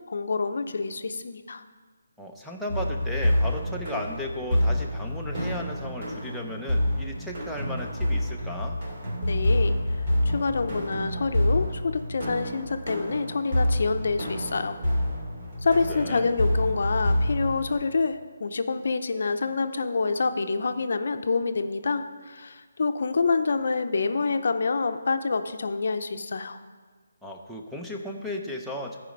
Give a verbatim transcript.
번거로움을 줄일 수 있습니다. 어, 상담받을 때 바로 처리가 안 되고 다시 방문을 해야 하는 상황을 줄이려면은 미리 체크할 만한 팁이 있을까? 네, 추가 정보나 서류, 소득재산 심사 때문에 처리가 지연될 수 있어요. 서비스 그래. 자격 요건과 필요 서류를 공식 홈페이지나 상담 창고에서 미리 확인하면 도움이 됩니다. 또 궁금한 점을 메모해 가면 빠짐없이 정리할 수 있어요. 어, 그 공식 홈페이지에서